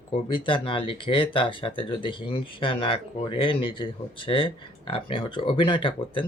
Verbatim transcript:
কবিতা না লিখে তার সাথে যদি হিংসা না করে নিজে হচ্ছে আপনি হচ্ছে অভিনয়টা করতেন